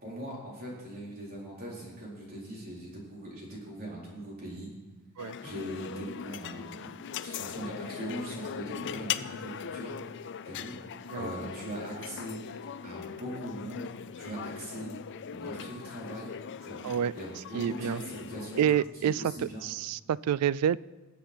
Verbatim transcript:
pour moi, en fait, il y a eu des avantages. C'est comme je t'ai dit, j'ai j'ai décou- j'ai découvert un tout nouveau pays. Ouais. J'ai découvert une façon d'interagir sur les culture. Euh, tu as accès à beaucoup de monde. Tu as accès à tout le travail. Ouais, Et ce qui est bien. l'électricité, bien sûr, Et, et c'est ça aussi te, bien. ça te révèle